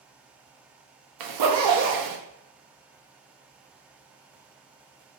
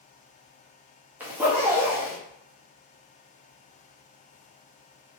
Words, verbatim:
(no speech)